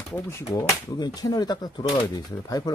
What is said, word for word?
뽑으시고, 여기 채널이 딱딱 돌아가야 돼 있어요. 바이퍼를